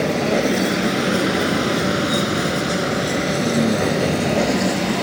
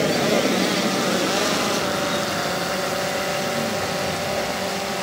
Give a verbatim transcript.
(no speech)